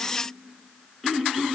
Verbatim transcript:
(no speech)